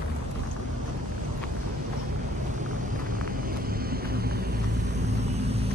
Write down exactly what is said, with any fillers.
(no speech)